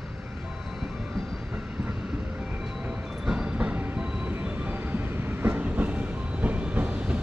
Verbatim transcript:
(no speech)